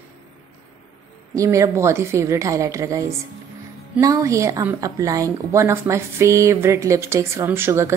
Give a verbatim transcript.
ये मेरा बहुत ही फेवरेट हाइलाइटर है guys. Now here I'm applying one of my favorite lipsticks from Sugar